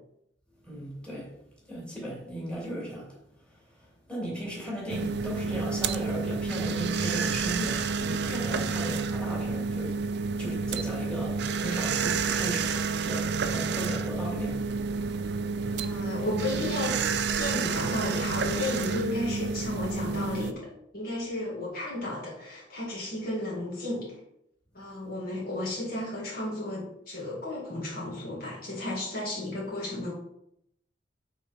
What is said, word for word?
嗯，对，呃，基本应该就是这样的。那你平时看的电影都是这样，相对来说比较偏文艺、偏有深度，偏爱看大片，就是就是在讲一个很少数故事，比较有道理。嗯，我不一定要电影讲道理，好的电影应该是向我讲道理的，应该是我看到的，它只是一个棱镜。呃，我们我是在和创作者共同创作吧，这才算是一个过程的